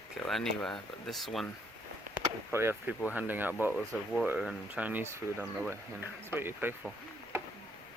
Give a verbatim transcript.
Okay, well anyway, but this one, we probably have people handing out bottles of water and Chinese food on the way, and that's what you pay for.